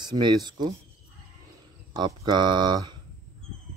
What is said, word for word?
इसमें इसको आपका